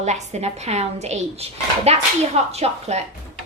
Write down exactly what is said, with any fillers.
less than a pound each. But that's for your hot chocolate.